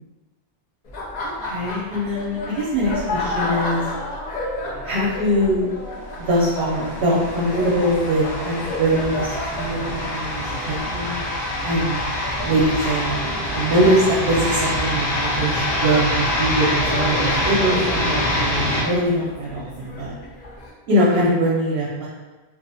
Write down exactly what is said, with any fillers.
Okay, and then I guess my next question is, have you thus far felt comfortable with kind of bringing this to to people and maybe saying, "I noticed that this is something that happens when you didn't feel like it was really not at all, but," you know, kind of bringing it up, like